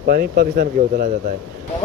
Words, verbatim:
पानी पाकिस्तान की ओर चला जाता है।